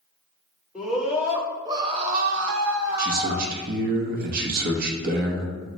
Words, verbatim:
She searched here and she searched there.